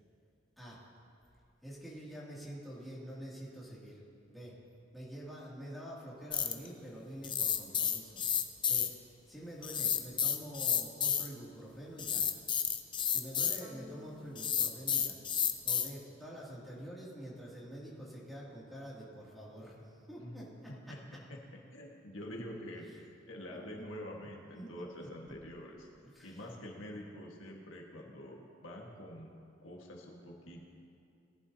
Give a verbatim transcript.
A. Es que yo ya me siento bien, no necesito seguir. B. Me, lleva, me daba flojera venir, pero vine por compromiso. C. Si me duele, me tomo otro ibuprofeno y ya. Si me duele, me tomo otro ibuprofeno y ya. O D. Todas las anteriores mientras el médico se queda con cara de por favor. Yo digo que la D nuevamente en todas las anteriores. Y más que el médico siempre cuando va con cosas un poquito